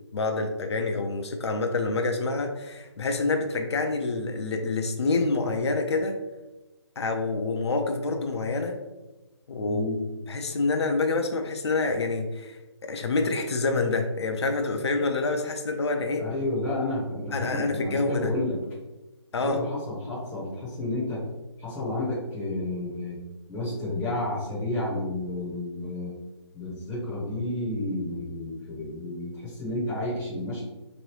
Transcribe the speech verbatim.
بعض الأغاني أو الموسيقى عامةً لمّا آجي أسمعها، باحس إنها بترجّعني ل ل لسنين معيّنة كده، أو ومواقف برضه معيّنة، إمم. وباحس إن أنا لمّا باجي باسمع باحس إن أنا يعني شميت ريحة الزمن ده، يعني مش عارف هتبقى فاهمني والّا لأ، بس حاسس اللي هو أنا إيه، أيوه، لأ أنا أنا أنا أنا فاهمك، في عشان الجو كده باقول ده. لك. برضه آه، حصل حصل تحس ان انت حصل عندك آه، اللي هو استرجاع سريع لل... لل... للذكرى دي، في... تحس ان انت عايش المشهد.